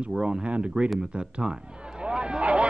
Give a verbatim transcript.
were on hand to greet him at that time.